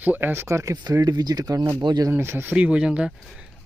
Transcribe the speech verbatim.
ਸੋ ਇਸ ਕਰਕੇ field visit ਕਰਨਾ ਬਹੁਤ ਜ਼ਿਆਦਾ ਨੈਸੈਸਰੀ ਹੋ ਜਾਂਦਾ।